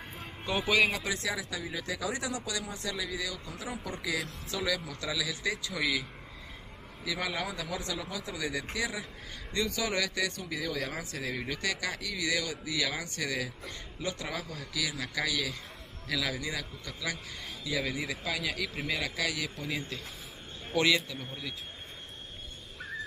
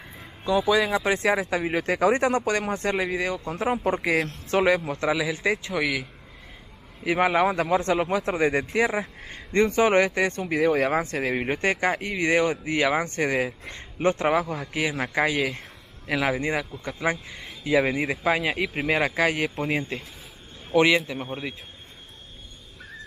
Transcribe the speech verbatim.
Como pueden apreciar, esta biblioteca, ahorita no podemos hacerle video con dron porque solo es mostrarles el techo y, y mala onda, mejor se los muestro desde tierra de un solo. Este es un video de avance de biblioteca y video de avance de los trabajos aquí en la calle, en la avenida Cuscatlán y avenida España y primera calle poniente, oriente mejor dicho.